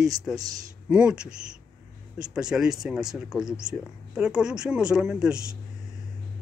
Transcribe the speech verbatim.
muchos especialistas en hacer corrupción. Pero corrupción no solamente es